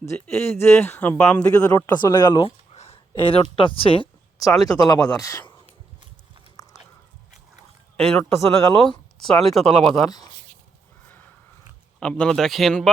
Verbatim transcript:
যে এই যে বাম দিকে যে রোডটা চলে গেল, এই রোডটা হচ্ছে চালিতাতলা বাজার। এই রোডটা চলে গেল চালিতাতলা বাজার। আপনারা দেখেন বা